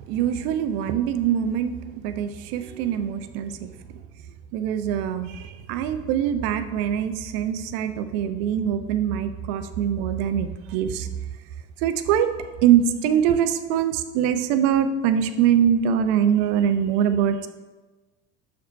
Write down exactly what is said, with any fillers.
Usually, one big moment, but a shift in emotional safety. Because uh, I pull back when I sense that, okay, being open might cost me more than it gives. So it's quite instinctive response, less about punishment or anger and more about